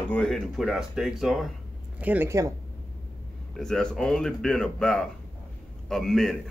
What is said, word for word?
Go ahead and put our steaks on. Kennel, kennel. That's only been about a minute.